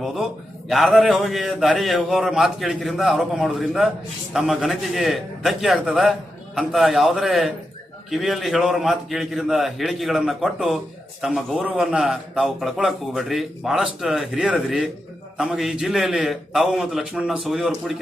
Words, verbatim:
ಯಾರ್ದಾರೆ ಹೋಗಿ ದಾರಿ ಹೋಗೋರ ಮಾತು ಕೇಳಿದ್ರಿಂದ ಆರೋಪ ಮಾಡೋದ್ರಿಂದ ತಮ್ಮ ಘನತೆಗೆ ಧಕ್ಕೆ ಆಗ್ತದ ಅಂತ ಯಾವುದೇ ಕಿವಿಯಲ್ಲಿ ಹೇಳೋರ ಮಾತು ಕೇಳಿದ್ರಿಂದ ಹೇಳಿಕೆಗಳನ್ನ ಕೊಟ್ಟು ತಮ್ಮ ಗೌರವವನ್ನ ತಾವು ಕಳ್ಕೊಳಕ್ ಹೋಗ್ಬೇಡ್ರಿ. ಬಹಳಷ್ಟು ಹಿರಿಯರದಿರಿ. ತಮಗೆ ಈ ಜಿಲ್ಲೆಯಲ್ಲಿ ತಾವು ಮತ್ತು ಲಕ್ಷ್ಮಣ ಸವದಿಯವರು ಕೂಡಿ